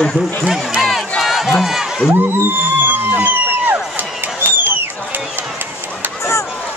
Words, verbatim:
thirteen.